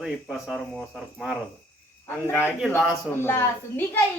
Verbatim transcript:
ಇಪ್ಪತ್ತು ಸಾವಿರ ಮೂವತ್ತು ಸಾವಿರ ಮಾರೋದು, ಹಂಗಾಗಿ ಲಾಸ್ ಲಾಸ್. ಈಗ